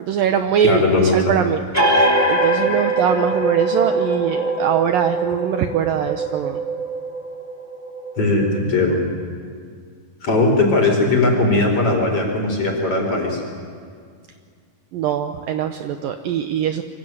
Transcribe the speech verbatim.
Entonces era muy claro, especial para mí. Entonces me gustaba más de ver eso y ahora es como que me recuerda a eso también. Mm, entiendo. ¿A vos te parece que la comida paraguaya es conocida fuera del país? No, en absoluto. Y, y eso